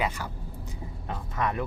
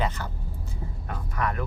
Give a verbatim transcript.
นะครับพาลูก